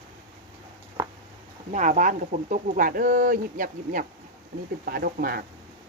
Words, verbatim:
หน้าบ้านกับฝนตกลูกหลานเอ้ยหยิบหยับหยิบหยับอันนี้เป็นป่าดอกหมาก